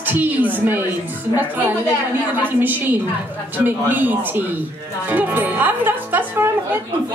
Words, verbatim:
Tea's made. And that's why I need a little machine to make me tea. Lovely. And that's, that's where I'm heading.